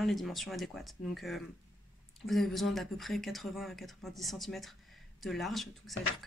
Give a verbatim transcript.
les dimensions adéquates. Donc euh, vous avez besoin d'à peu près quatre-vingts à quatre-vingt-dix centimètres de large, donc ça veut dire